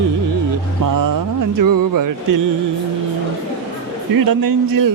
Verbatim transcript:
മാഞ്ചുവട്ടിൽ ഇടനെഞ്ചിൽ